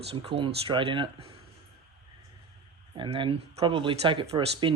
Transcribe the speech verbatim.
some coolant straight in it, and then probably take it for a spin.